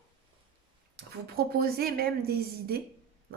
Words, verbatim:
vous proposer même des idées